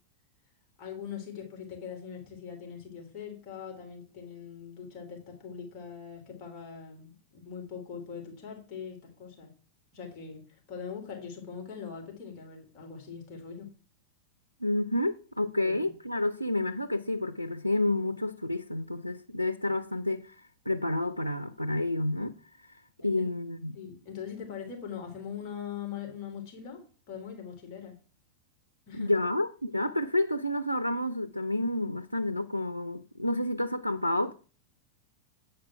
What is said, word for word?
Algunos sitios, por si te quedas sin electricidad, tienen sitios cerca, también tienen duchas de estas públicas que pagas muy poco y puedes ducharte, estas cosas. O sea que podemos buscar, yo supongo que en los Alpes tiene que haber algo así, este rollo. Ujú, ok, Pero, claro, sí, me imagino que sí, porque reciben muchos turistas, entonces debe estar bastante preparado para, para ellos, ¿no? en- Y en- sí. Entonces, si te parece, pues nos hacemos una, ma- una mochila, podemos ir de mochilera. ya, ya, perfecto, sí nos ahorramos también bastante, ¿no? Como, no sé si tú has acampado.